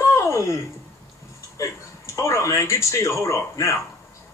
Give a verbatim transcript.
Oh. Hey, hold up, man. Get still. Hold up. Now.